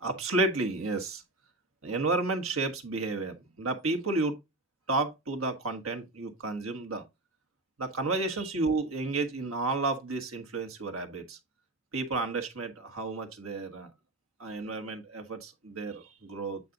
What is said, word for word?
Absolutely, yes. Environment shapes behavior. The people you talk to, the content you consume, the the conversations you engage in, all of this influence your habits. People underestimate how much their uh, uh, environment affects their growth.